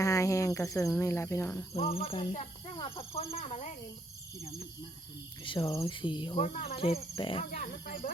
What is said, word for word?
หายแห้งกระเซิงนี่แหละพี่น้องคนกันสองสี่หกเจ็ดแปด